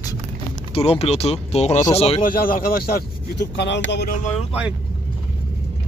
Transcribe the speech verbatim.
Drone pilotu Doğukan Atasoy. İnşallah bulacağız arkadaşlar. YouTube kanalımıza abone olmayı unutmayın.